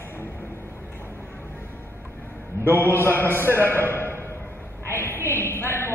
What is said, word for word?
Ndowooza akaseera kano. I think that